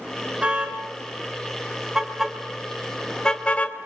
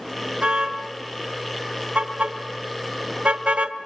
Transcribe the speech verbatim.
(no speech)